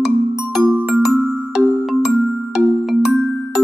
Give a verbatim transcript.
(no speech)